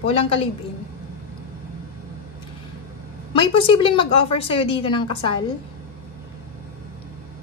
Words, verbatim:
Walang ka-live-in. May posibleng mag-offer sa'yo dito ng kasal.